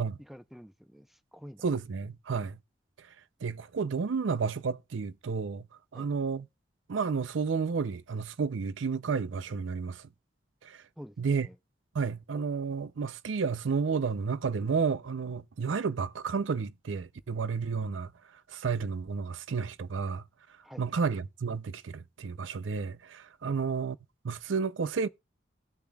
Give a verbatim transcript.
行かれてるんですよね。すごいそうな。ですね。はい。で、ここどんな場所かっていうと、はい。あの、まあ、あの、想像の通り、あの、すごく雪深い場所になります。そうですよで、ね。はい。あの、まあ、スキーやスノーボーダーの中でも、あの、いわゆるバックカントリーって呼ばれるようなスタイルのものが好きな人が、まあ、はい。かなり集まってきてるっていう場所で、あの、まあ普通のこう、